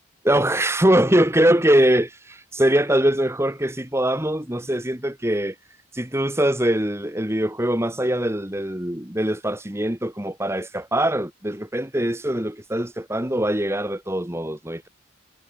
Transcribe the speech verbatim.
Oh, yo creo que sería tal vez mejor que sí podamos, no sé, siento que si tú usas el, el videojuego más allá del, del, del esparcimiento como para escapar, de repente eso de lo que estás escapando va a llegar de todos modos, ¿no?